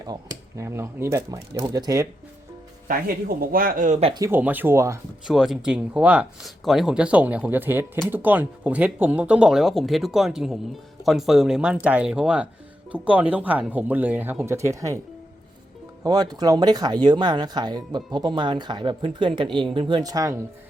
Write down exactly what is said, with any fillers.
ออกนะครับเนาะนี่แบตใหม่เดี๋ยวผมจะเทสสาเหตุที่ผมบอกว่าเออแบตที่ผมมาชัวร์ชัวร์จริงๆเพราะว่าก่อนที่ผมจะส่งเนี่ยผมจะเทสเทสให้ทุกก้อนผมเทสผมต้องบอกเลยว่าผมเทสทุกก้อนจริงผมคอนเฟิร์มเลยมั่นใจเลยเพราะว่าทุกก้อนที่ต้องผ่านผมหมดเลยนะครับผมจะเทสให้เพราะว่าเราไม่ได้ขายเยอะมากนะขายแบบพอประมาณขายแบบเพื่อนๆกันเองเพื่อนๆช่าง